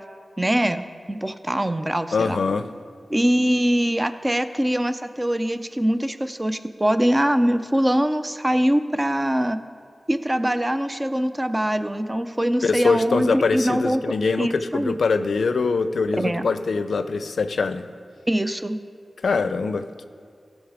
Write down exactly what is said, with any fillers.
né, um portal, um umbral, sei lá. Aham. E até criam essa teoria de que muitas pessoas que podem, ah, meu fulano saiu pra ir trabalhar, não chegou no trabalho, então foi não sei Pessoas que estão aonde e não desaparecidas que voltou. ninguém nunca Isso descobriu o aí. paradeiro, teorizam que É, pode ter ido lá pra esse Sete Alien. isso. Caramba.